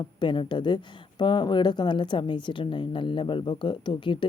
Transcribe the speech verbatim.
ഉപ്പയാണ് ഇട്ടത്. അപ്പോൾ വീടൊക്കെ നല്ല ചമയിച്ചിട്ടുണ്ടായി, നല്ല ബൾബൊക്കെ തൂക്കിയിട്ട്